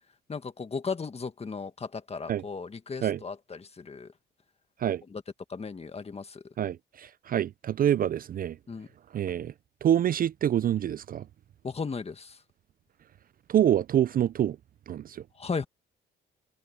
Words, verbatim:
なんかこう、ご家族の方からはい、こう、リクエはい、ストあったりするはい、献立とかメニューあります？はい、はい。例えばですね、うん。えー、豆飯ってご存知ですか？わかんないです。豆は豆腐の豆なんですよ。はい。